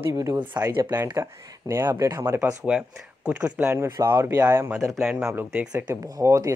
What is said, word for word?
Beautiful size है plant का, नया अपडेट हमारे पास हुआ है। कुछ कुछ प्लांट में फ्लावर भी आया है, मदर प्लांट में आप लोग देख सकते हैं बहुत ही